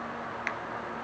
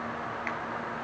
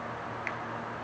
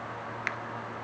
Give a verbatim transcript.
(no speech)